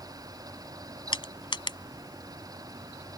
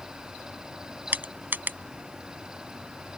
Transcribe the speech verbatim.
(no speech)